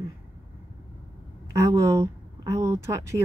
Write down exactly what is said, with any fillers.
I will, I will talk to you